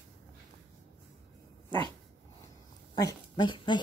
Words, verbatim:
Đây. Đây, đây, đây.